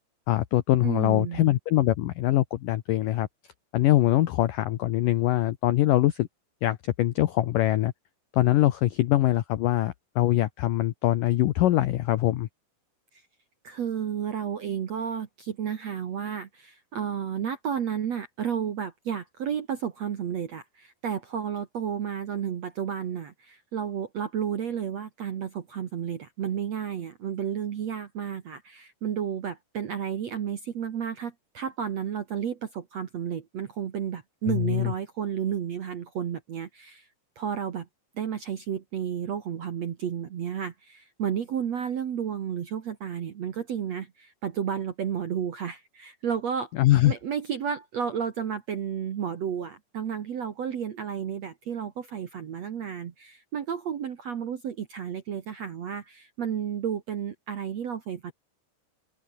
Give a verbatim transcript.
อ่า ตัวตนอืของเราให้ม มันขึ้นมาแบบใหม่ แล้วเรากดดันตัวเองเลยครับ อันเนี้ยผมก็ต้องขอถามก่อนนิดหนึ่งว่า ตอนที่เรารู้สึกอยากจะเป็นเจ้าของแบรนด์น่ะ ตอนนั้นเราเคยคิดบ้างไหมล่ะครับว่า เราอยากทำมันตอนอายุเท่าไรอะครับผม? คือเราเองก็คิดนะคะว่า เอ่อ ณ ตอนนั้นน่ะ เราแบบอยากรีบประสบความสำเร็จอะ แต่พอเราโตมาจนถึงปัจจุบันน่ะ เรารับรู้ได้เลยว่า การประสบความสำเร็จอะมันไม่ง่ายอะ มันเป็นเรื่องที่ยากมากอะ มันดูแบบเป็นอะไรที่ Amazing มาก ๆ ถ้า ถ้าตอนนั้นเราจะรีบประสบความสำเร็จ มันคงเป็นแบบ อืหนึ่ง ใน รม ้อย คน หรือ หนึ่ง ใน พัน คน แบบเนี้ย พอเราแบบได้มาใช้ชีวิตในโลกของความเป็นจริง แบบเนี้ยค่ะ เหมือนที่คุณว่าเรื่องดวงหรือโชคชะตาเนี่ย มันก็จริงนะ ปัจจุบันเราเป็นหมอดูค่ะ เราก็ไม่ ไม่คิดว่าเรา เราจะมาเป็นหมอดูอะ ทั้ง ๆ ที่เราก็เรียนอะไรในแบบที่เราก็ใฝ่ฝันมาตั้งนาน มันก็คงเป็นความรู้สึกอิจฉาเล็ก ๆ อะค่ะว่า มันดูเป็นอะไรที่เราใฝ่ฝัน